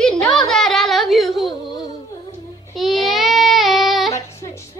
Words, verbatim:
You know that I love you. Yeah.